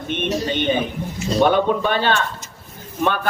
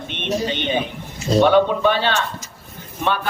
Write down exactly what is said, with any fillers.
Walaupun banyak maka